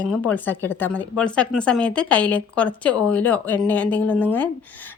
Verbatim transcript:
അങ്ങ് ബോൾസാക്കി എടുത്താൽ മതി. ബോൾസാക്കുന്ന സമയത്ത് കയ്യിലേക്ക് കുറച്ച് ഓയിലോ എണ്ണയോ എന്തെങ്കിലും ഒന്നിങ്ങനെ